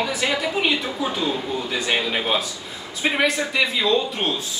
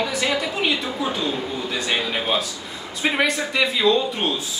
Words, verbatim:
O desenho é até bonito, eu curto o desenho do negócio. O Speed Racer teve outros